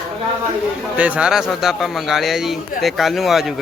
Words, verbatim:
ਤੇ ਸਾਰਾ ਸੌਦਾ ਆਪਾਂ ਮੰਗਾ ਲਿਆ ਜੀ ਤੇ ਕੱਲ ਨੂੰ ਆ ਜਾਊਗਾ।